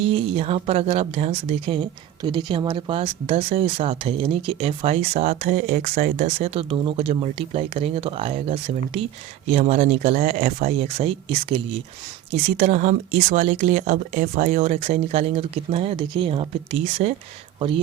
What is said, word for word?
यहाँ पर अगर आप ध्यान से देखें तो ये देखिए हमारे पास दस है, सात है, यानी कि एफ आई सात है, एक्स आई दस है, तो दोनों को जब मल्टीप्लाई करेंगे तो आएगा सेवेंटी। ये हमारा निकला है एफ आई एक्स आई इसके लिए। इसी तरह हम इस वाले के लिए अब एफ आई और एक्स आई निकालेंगे तो कितना है, देखिए यहाँ पे तीस है और ये